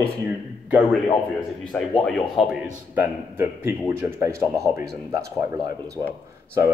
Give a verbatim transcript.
If you go really obvious, if you say, what are your hobbies, then the people will judge based on the hobbies, and that's quite reliable as well. So